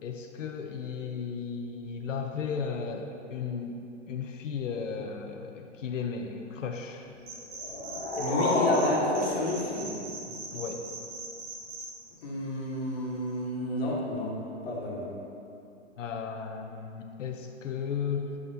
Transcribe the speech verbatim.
Est-ce qu'il avait euh, une, une fille euh, qu'il aimait, une crush? Lui, il avait un crush sur une fille. Ouais. Hmm, non, non, pas vraiment. Euh, est-ce que